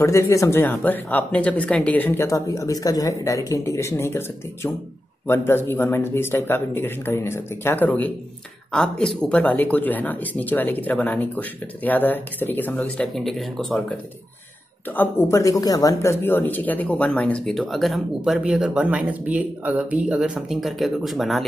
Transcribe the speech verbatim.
थोड़ी देर के लिए समझो यहाँ पर, आपने जब इसका इंटीग्रेशन किया तो आप अब इसका जो है डायरेक्टली इंटीग्रेशन नहीं कर सकते। क्यों? One plus B one minus B इस टाइप का आप इंटीग्रेशन कर ही नहीं सकते। क्या करोगे आप, इस ऊपर वाले को जो है ना इस नीचे वाले की तरह बनाने की कोशिश करते थे। याद है किस तरीके से हम लोग इस टाइप के इंटीग्रेशन को सॉल्व करते थे। तो अब ऊपर देखो क्या वन प्लस बी और नीचे क्या देखो वन माइनस बी। तो अगर हम ऊपर भी अगर वन माइनस बी अगर बी अगर समथिंग करके अगर कुछ बना ले